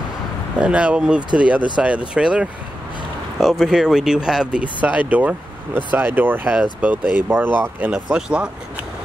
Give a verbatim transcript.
And now we'll move to the other side of the trailer. Over here we do have the side door. The side door has both a bar lock and a flush lock.